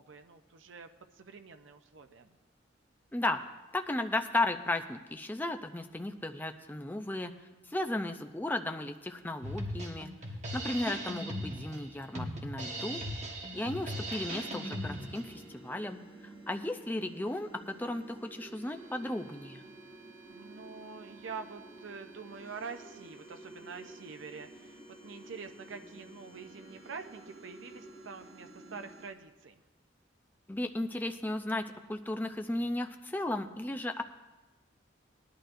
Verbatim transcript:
Новые, ну, вот уже под современные условия. Да, так иногда старые праздники исчезают, а вместо них появляются новые, связанные с городом или технологиями. Например, это могут быть зимние ярмарки на льду, и они уступили место уже городским фестивалям. А есть ли регион, о котором ты хочешь узнать подробнее? Ну, я вот э, думаю о России, вот особенно о севере. Вот мне интересно, какие новые зимние праздники появились там вместо старых традиций. Тебе интереснее узнать о культурных изменениях в целом или же о